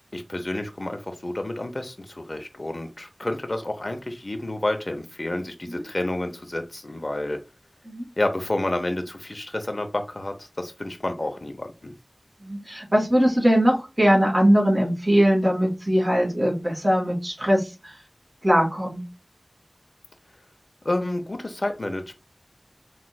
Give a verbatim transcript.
Ich persönlich komme einfach so damit am besten zurecht und könnte das auch eigentlich jedem nur weiterempfehlen, sich diese Trennungen zu setzen, weil, Mhm. ja, bevor man am Ende zu viel Stress an der Backe hat, das wünscht man auch niemandem. Mhm. Was würdest du denn noch gerne anderen empfehlen, damit sie halt, äh, besser mit Stress klarkommen? Ähm, gutes Zeitmanage